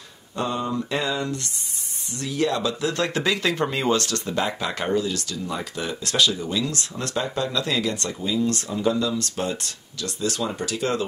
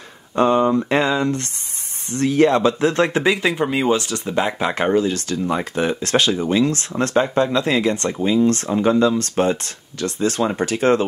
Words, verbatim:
Um, and yeah, but the, like the big thing for me was just the backpack. I really just didn't like the, especially the wings on this backpack. Nothing against like wings on Gundams, but just this one in particular, the